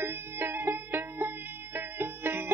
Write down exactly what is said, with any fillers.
(no speech)